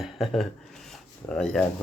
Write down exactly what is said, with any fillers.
Ayan.